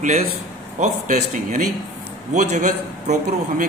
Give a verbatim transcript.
place of testing, यानी वो जगह प्रॉपर हमें